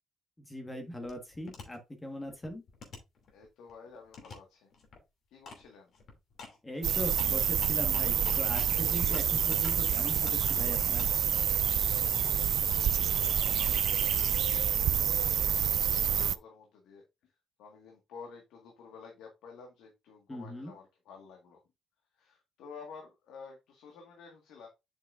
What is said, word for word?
জি ভাই ভালো আছি। আপনি কেমন আছেন? এই তো ভাই আমি ভালো আছি। কি করছিলেন? এই তো বসেছিলাম ভাই। তো আজকের দিনটি এখন পর্যন্ত কেমন কেটেছে ভাই আপনার? ব্যস্ততার মধ্যে দিয়ে। তো অনেকদিন পর একটু দুপুরবেলায় গ্যাপ পাইলাম যে একটু হুম, ঘুমায় হুম। নিলাম আরকি ভাল লাগলো। তো আবার আ একটু সোশ্যাল মিডিয়ায় ঢুকছিলাম।